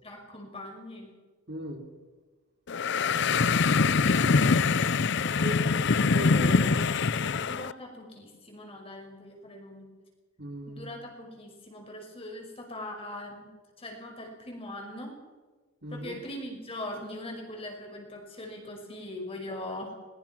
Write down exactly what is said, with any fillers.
tra compagni. Mm. Durata pochissimo, no, dai, non voglio fare nomi. Mm. Durata pochissimo, però è stata, cioè, è nata il primo anno, proprio i Mhm. primi giorni, una di quelle frequentazioni così, voglio